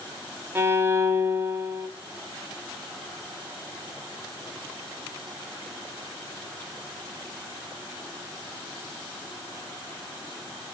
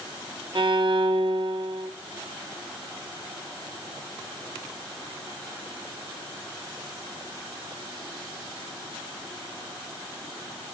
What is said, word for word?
(no speech)